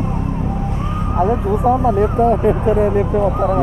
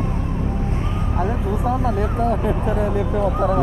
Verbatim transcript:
అదే చూస్తా ఉన్నా లేపుతా లేపుతారే లేపితే వస్తారా